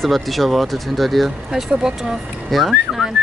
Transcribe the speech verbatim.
Was dich erwartet hinter dir? Habe ich voll Bock drauf. Ja? Nein.